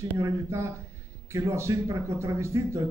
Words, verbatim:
signorilità che lo ha sempre contraddistinto.